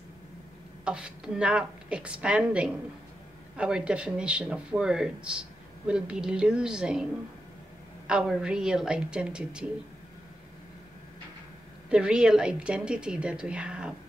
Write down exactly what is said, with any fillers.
of not expanding our definition of words, we'll be losing our real identity. The real identity that we have